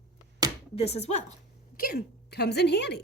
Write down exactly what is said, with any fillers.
this as well. Again, comes in handy.